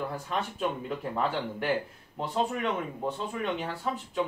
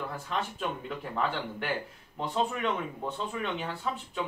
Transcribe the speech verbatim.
한 사십 점 이렇게 맞았는데 뭐 서술형은 뭐 서술형이 한 삼십 점